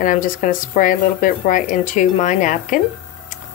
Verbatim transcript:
And I'm just going to spray a little bit right into my napkin.